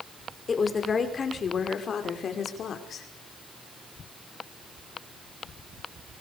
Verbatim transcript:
It was the very country where her father fed his flocks.